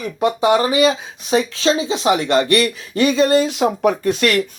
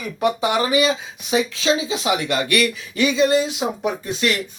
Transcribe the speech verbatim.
ಇಪ್ಪತ್ತಾರನೆಯ ಶೈಕ್ಷಣಿಕ ಸಾಲಿಗಾಗಿ ಈಗಲೇ ಸಂಪರ್ಕಿಸಿ.